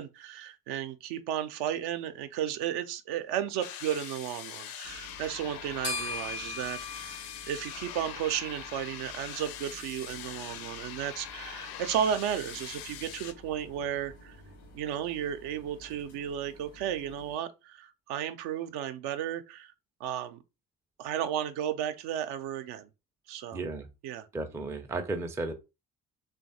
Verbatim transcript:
and keep on fighting because it, it's it ends up good in the long run. That's the one thing I've realized is that if you keep on pushing and fighting, it ends up good for you in the long run, and that's that's all that matters. Is if you get to the point where you know you're able to be like, okay, you know what, I improved, I'm better. Um, I don't want to go back to that ever again. So Yeah, yeah. definitely. I couldn't have said it